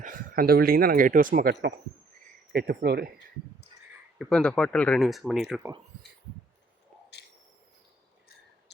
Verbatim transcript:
அந்த பில்டிங் தான் நாங்கள் எட்டு வருஷமாக கட்டினோம், எட்டு ஃப்ளோரு. இப்போ இந்த ஹோட்டல் ரெனிவேஷன் பண்ணிகிட்ருக்கோம்.